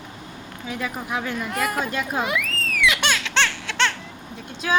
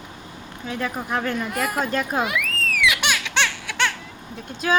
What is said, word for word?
এই দেখো খাবে না, দেখো দেখো দেখেছো।